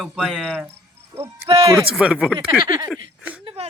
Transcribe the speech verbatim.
உப்பாய உப்பு குடிச்சு பாரு போட்டு